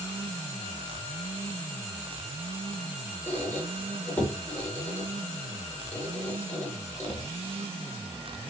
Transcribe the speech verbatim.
(no speech)